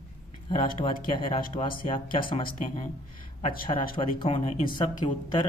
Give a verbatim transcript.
राष्ट्रवाद क्या है, राष्ट्रवाद से आप क्या समझते हैं, अच्छा राष्ट्रवादी कौन है, इन सब के उत्तर